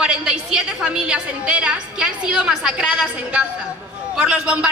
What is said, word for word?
cuarenta y siete familias enteras que han sido masacradas en Gaza por los bombardeos